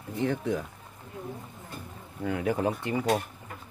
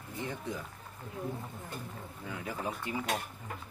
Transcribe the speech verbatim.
ที่สักเตือเดี๋ยวขอลองจิ้มพอ